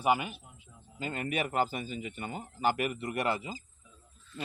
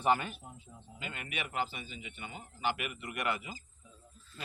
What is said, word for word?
స్వామి, మేము NDR crop science నుంచి వచ్చినాము. నా పేరు దుర్గరాజు.